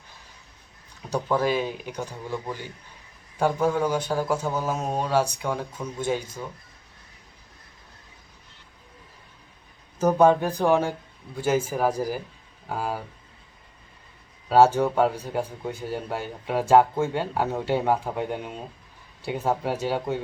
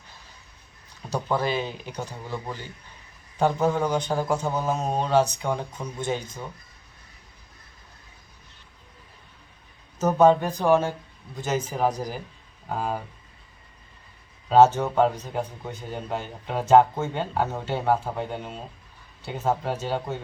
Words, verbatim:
তো পরে এই কথাগুলো বলি। তারপর হলো ওর সাথে কথা বললাম, ওর আজকে অনেকক্ষণ বুঝাইছো। তো পারভেজও অনেক বুঝাইছে রাজেরে, আর রাজও পারভেজের কাছে কইছে যে ভাই আপনারা যা কইবেন আমি ওইটাই মাথা পাইতে নেবো, ঠিক আছে, আপনারা যেটা কইবেন